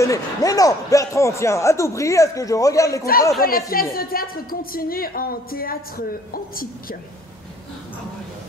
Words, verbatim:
Mais non, Bertrand, tiens, à tout prix, est-ce que je regarde les contrats avant de les signer ? La pièce de théâtre continue en théâtre antique.